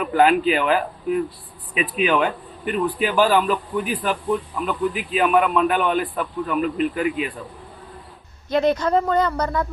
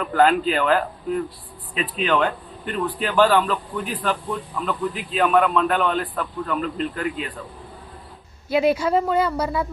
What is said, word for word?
Plan KIA हुआ है, फिर स्केच किया हुआ है, फिर उसके बाद हम लोग खुद ही सब कुछ हम लोग खुद ही किया, हमारा मंडल वाले सब कुछ हम लोग मिलकर किए सब। या देखाव्यामुळे अंबरनाथ